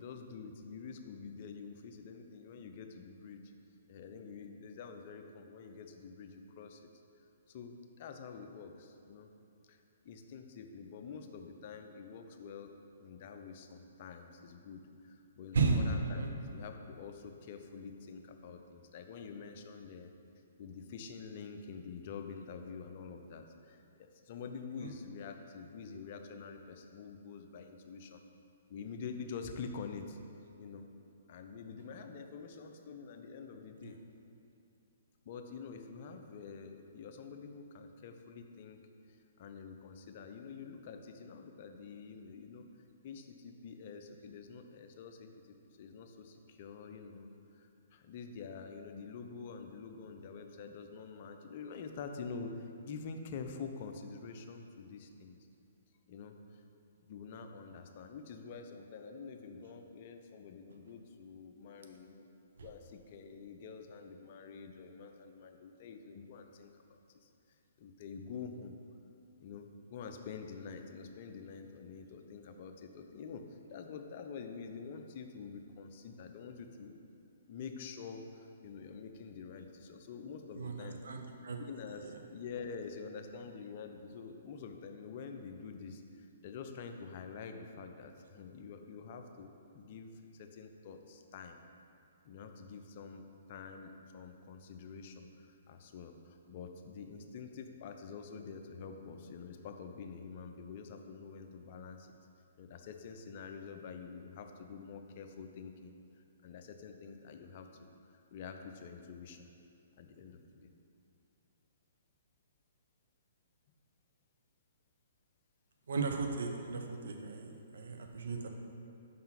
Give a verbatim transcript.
Just do it. The risk will be there. You will face it. Anything when you get to the bridge, uh, I think you, that was very common. When you get to the bridge, you cross it. So that's how it works, you know, instinctively. But most of the time, it works well in that way. Sometimes it's good, but in some other times, you have to also carefully think about things. Like when you mentioned there with the phishing link in the job interview and all of that. Yes, somebody who is reactive, who is a reactionary person, who goes by intuition, we immediately just click on it, you know, and maybe they might have the information stolen at the end of the day. But you know, if you have, uh, you're somebody who can carefully think and uh, reconsider. You know, you look at it. You now look at the email. You know, H T T P S. Okay, there's no S. Also H T T P, so it's not so secure. You know, this their, you know, the logo and the logo on their website does not match. You know, when you start, you know, giving careful consideration to these things, you know, you will now understand. Which is why sometimes I don't know if you've gone, if somebody will go to marry. You know, go and seek a, a girl's hand in marriage or a man's hand in marriage. They will tell you to go and think about it. They will tell you go home, you know, go and spend the night, you know, spend the night on it or think about it. Or, you know, that's what that's what it means. They want you to reconsider. They want you to make sure you know you're making the right decision. So most of You the time, understand the even as privacy. yes, you understand the reality. So most of the time, you know, when they do this, they're just trying to highlight the fact that hmm, you you have to give certain thoughts time. You have to give some time, some consideration as well. But the instinctive part is also there to help us. You know, it's part of being a human being. We just have to know when to balance it. You know, there are certain scenarios whereby you have to do more careful thinking, and there are certain things that you have to react with your intuition at the end of the day. Wonderful thing, wonderful thing. I, I appreciate that.